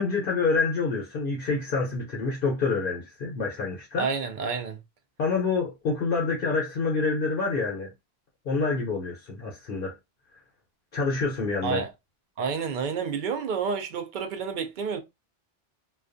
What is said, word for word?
Önce tabii öğrenci oluyorsun. Yüksek lisansı bitirmiş doktor öğrencisi başlangıçta. Aynen aynen. Ama bu okullardaki araştırma görevlileri var ya hani. Onlar gibi oluyorsun aslında. Çalışıyorsun bir yandan. Ay- Aynen aynen biliyorum da o iş doktora planı beklemiyor.